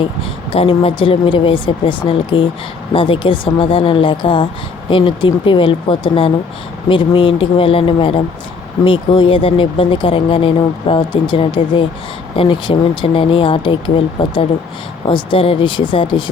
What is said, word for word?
కానీ మధ్యలో మీరు వేసే ప్రశ్నలకి నా దగ్గర సమాధానం లేక నేను దింపి వెళ్ళిపోతున్నాను. మీరు మీ ఇంటికి వెళ్ళండి మేడం. మీకు ఏదైనా ఇబ్బందికరంగా నేను ప్రవర్తించినట్టయితే నన్ను క్షమించండి అని ఆటో ఎక్కి వెళ్ళిపోతాడు. వస్తారా రిషి సార్ రిషి